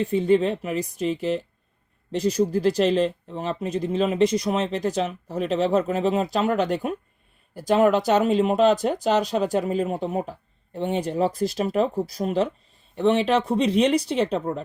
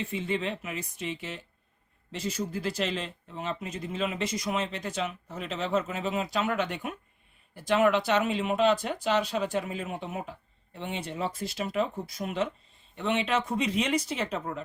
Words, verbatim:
Feel দিবে আপনার স্ত্রীকে বেশি সুখ দিতে চাইলে, এবং আপনি যদি মিলনে বেশি সময় পেতে চান তাহলে এটা ব্যবহার করুন। এবং চামড়াটা দেখুন, চামড়াটা চার মিলি মোটা আছে, চার সাড়ে চার মিলির মতো মোটা, এবং এই যে লক সিস্টেমটাও খুব সুন্দর, এবং এটা খুবই রিয়েলিস্টিক একটা প্রোডাক্ট।